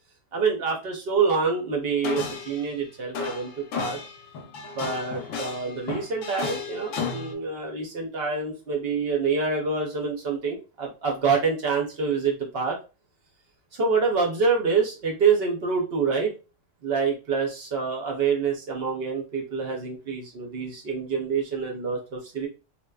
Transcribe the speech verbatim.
I mean, after so long, maybe as a teenage itself, I went to park. But uh, the recent times, you know, mm, uh, recent times, maybe a year ago or something, something, I've, I've gotten chance to visit the park. So what I've observed is it is improved too, right? Like plus uh, awareness among young people has increased. You know, these young generation has lots of civic